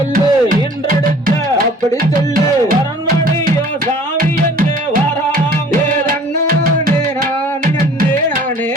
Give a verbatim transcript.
என்றெடுக்க அப்படி சொல்லு வரண்மணியோ சாமி என்று வரா நானே நானே நானே